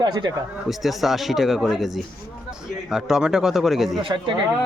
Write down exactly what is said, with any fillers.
আশি টাকা, উস্তেছে আশি টাকা করে কেজি। আর টমেটো কত করে কেজি? ষাট টাকা।